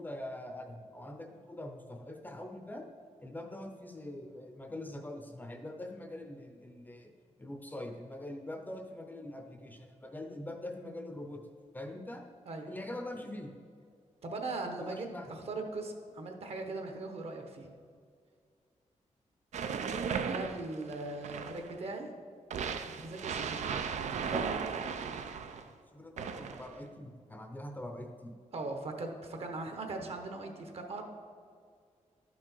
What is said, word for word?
يا ادم او عندك محمود يا مصطفى، افتح اول باب. الباب دوت فيه زي مجال الذكاء الاصطناعي، الباب ده في مجال ال ال الويب سايت، المجال الباب دوت في مجال الابلكيشن، المجال الباب ده في مجال الروبوت. فاهم انت؟ ايوه اللي يعجبك بقى امشي فيه. طب انا لما جيت اختار القسم عملت حاجه كده محتاج اخد رايك فيها. التراك بتاعي كان عندنا حتى بقى اي تي. اه فكان فكان ما كانش عندنا اي تي، فكان ار